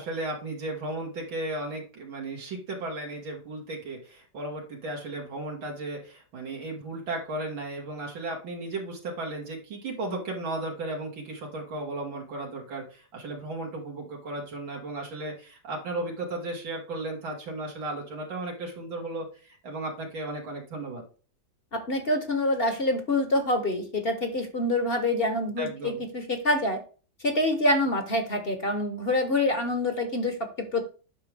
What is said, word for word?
আসলে আপনি যে ভ্রমণ থেকে অনেক মানে শিখতে পারলেন এই যে ভুল থেকে পরবর্তীতে আসলে ভ্রমণটা যে মানে এই ভুলটা করেন নাই এবং আসলে আপনি নিজে বুঝতে পারলেন যে কি, কি পদক্ষেপ নেওয়া দরকার এবং কি, কি সতর্ক অবলম্বন করা দরকার আসলে ভ্রমণটা উপভোগ করার জন্য এবং আসলে আপনার অভিজ্ঞতা যে শেয়ার করলেন তার জন্য আসলে আলোচনাটা অনেকটা সুন্দর হলো এবং আপনাকে অনেক, অনেক ধন্যবাদ। আপনাকেও ধন্যবাদ। আসলে ভুল তো হবেই। সেটা থেকে সুন্দরভাবে যেন ভুল থেকে একদম। কিছু শেখা যায়, সেটাই যেন মাথায় থাকে। কারণ ঘোরাঘুরির আনন্দটা কিন্তু সবচেয়ে প্র